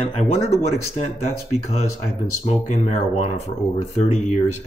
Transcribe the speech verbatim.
And I wonder to what extent that's because I've been smoking marijuana for over thirty years